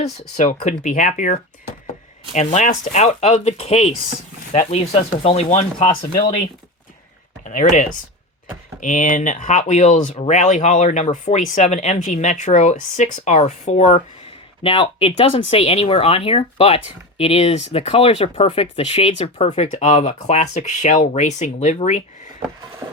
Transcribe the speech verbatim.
so couldn't be happier. And last out of the case, that leaves us with only one possibility, and there it is. In Hot Wheels Rally Hauler number forty-seven, M G Metro six R four. Now, it doesn't say anywhere on here, but it is, the colors are perfect, the shades are perfect of a classic Shell Racing livery.